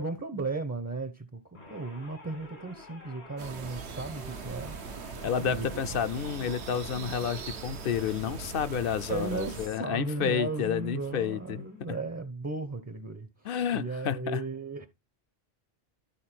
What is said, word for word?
algum problema, né? Tipo, pô, uma pergunta tão simples, o cara não sabe o que é. Ela deve ter pensado, hum, ele tá usando relógio de ponteiro, ele não sabe olhar as horas. É, é enfeite, é de enfeite. É burro aquele guri. E aí...